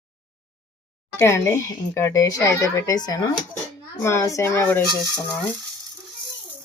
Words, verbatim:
Okay అండి, ఇంకా డేష్ అయితే పెట్టేసాను. మా సేమియా కూడా వేసేసుకున్నాము.